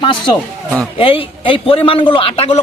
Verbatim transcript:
পাঁচশো এই এই পরিমাণগুলো আটাগুলো